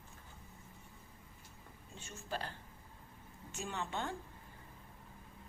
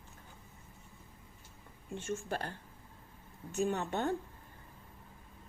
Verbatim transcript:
نشوف بقى دي مع بعض.